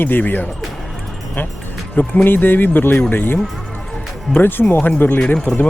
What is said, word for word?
ദേവിയാണ്. രുക്മിണി ദേവി ബിർളയുടെയും ബ്രജ് മോഹൻ ബിർളയുടെയും പ്രതിമ